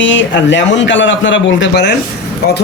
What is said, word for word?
Lemon colour আপনারা বলতে পারেন।